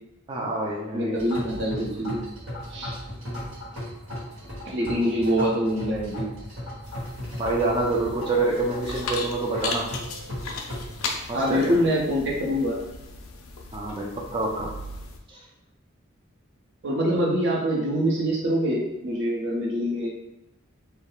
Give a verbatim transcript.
Ah, okay. May ganun na tayo dito. Hindi ko mesti bawa tuh lagi. Makanya dulu aku cakap rekomendasi ke rumah kepada anak. Ada itu nih kontak kedua. हाँ भाई पक्का होगा। और मतलब अभी आप जो भी सजेस्ट करोगे मुझे घर में जो भी